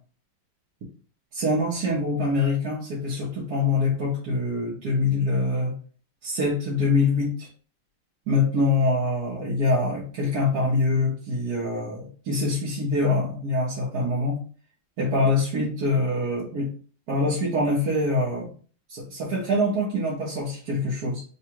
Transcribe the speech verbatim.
C'est un ancien groupe américain, c'était surtout pendant l'époque de deux mille sept deux mille huit. Maintenant, euh, il y a quelqu'un parmi eux qui, euh, qui s'est suicidé euh, il y a un certain moment. Et par la suite, euh, oui, par la suite, en effet, euh, ça, ça fait très longtemps qu'ils n'ont pas sorti quelque chose.